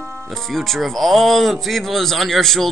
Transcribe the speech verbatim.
The future of all the people is on your shoulders.